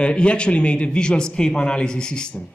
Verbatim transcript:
Uh, he actually made a visual scape analysis system.